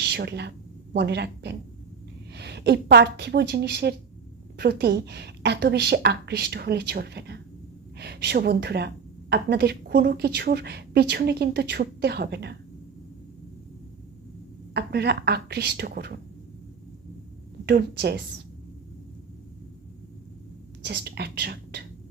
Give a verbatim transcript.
ঈশ্বর লাভ। মনে রাখবেন, এই পার্থিব জিনিসের প্রতি এত বেশি আকৃষ্ট হলে চলবে না। সো বন্ধুরা, আপনাদের কোনো কিছুর পিছনে কিন্তু ছুটতে হবে না, আপনারা আকৃষ্ট করুন। Don't chess, just attract.